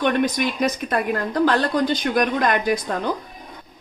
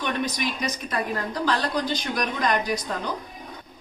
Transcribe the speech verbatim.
కొన్ని మీ స్వీట్నెస్కి తగినంత, మళ్ళీ కొంచెం షుగర్ కూడా యాడ్ చేస్తాను.